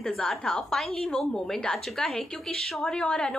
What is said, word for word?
इंतजार था, फाइनली वो मोमेंट आ चुका है क्योंकि शौर्य और